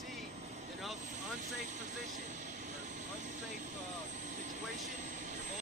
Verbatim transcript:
see an unsafe position or unsafe uh, situation,